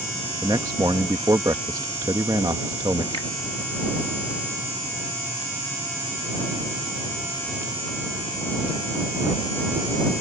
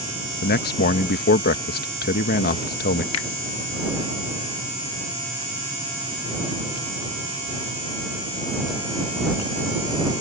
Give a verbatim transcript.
The next morning before breakfast, Teddy ran off to tell Mick.